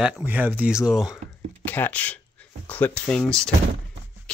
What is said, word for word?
We have these little catch clip things to